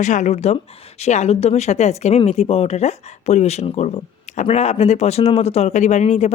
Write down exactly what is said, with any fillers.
আলুর দম, সেই আলুর দমের সাথে আজকে আমি মেথি পরোটাটা পরিবেশন করব। আপনারা আপনাদের পছন্দ মতো তরকারি বানিয়ে নিতে পারেন।